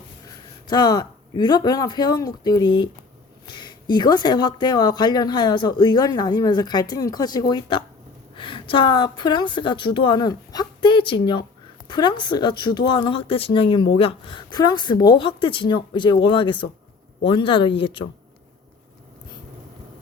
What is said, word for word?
자, 유럽연합 회원국들이 이것의 확대와 관련하여서 의견이 나뉘면서 갈등이 커지고 있다. 자, 프랑스가 주도하는 확대 진영. 프랑스가 주도하는 확대 진영이 뭐야? 프랑스 뭐 확대 진영 이제 원하겠어? 원자력이겠죠.